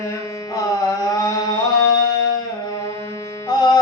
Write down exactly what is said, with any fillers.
आ